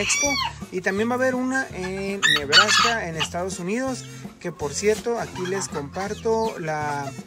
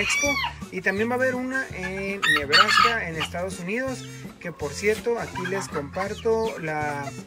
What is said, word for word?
Expo, y también va a haber una en Nebraska, en Estados Unidos, que por cierto aquí les comparto la